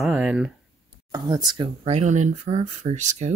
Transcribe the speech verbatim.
fun. Let's go right on in for our first coat.